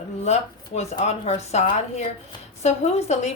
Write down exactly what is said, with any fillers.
luck was on her side here. So who's the Libra